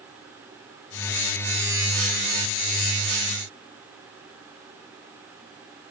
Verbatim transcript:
(no speech)